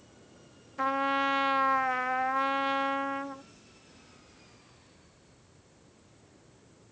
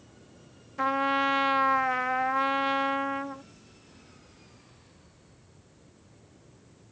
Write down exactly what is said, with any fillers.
(no speech)